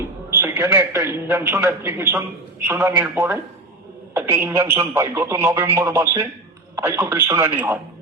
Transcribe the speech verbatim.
সেখানে একটা injunction application শুনানির পরে একটা ইনজাংশন পাই। গত নভেম্বর মাসে হাইকোর্টের শুনানি হয়।